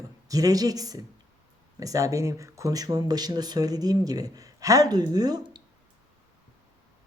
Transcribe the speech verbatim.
Gireceksin. Mesela benim konuşmamın başında söylediğim gibi her duyguyu